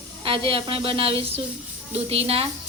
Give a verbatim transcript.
આજે આપણે બનાવીશું દૂધીના